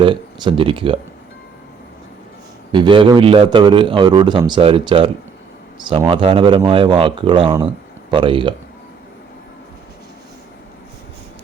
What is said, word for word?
സഞ്ചരിക്കുക. വിവേകമില്ലാത്തവർ അവരോട് സംസാരിച്ചാൽ സമാധാനപരമായ വാക്കുകളാണ് പറയുക.